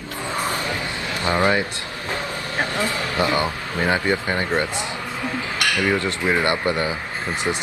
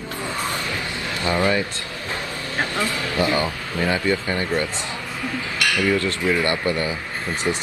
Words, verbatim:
Alright. Uh-oh. Uh-oh. May not be a fan of grits. Maybe he was just weirded out by the consistency.